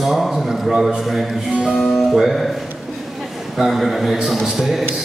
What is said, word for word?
songs and I'd rather strange way. I'm gonna make some mistakes.